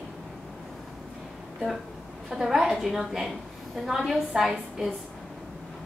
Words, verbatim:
The, for the right adrenal gland, the nodule size is